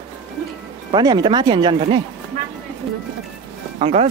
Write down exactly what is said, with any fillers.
पानी हामी त माथि हान जानुपर्ने अङ्कल